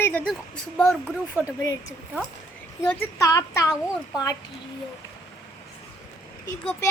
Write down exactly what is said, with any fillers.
இது வந்து சும்மா ஒரு குரூப் ஃபோட்டோ மாதிரி எடுத்துக்கிட்டோம். இது வந்து தாத்தாவும் ஒரு பாட்டியும். இங்கே